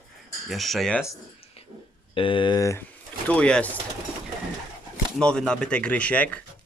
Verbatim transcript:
jeszcze jest. Yy, tu jest nowy nabytek rysiek.